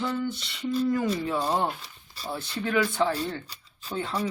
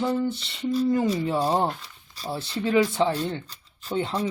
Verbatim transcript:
이천십육 년 십일월 사일 소위 한